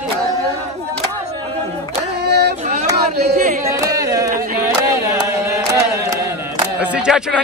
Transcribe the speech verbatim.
ਅਸੀਂ ਚਾਚਾ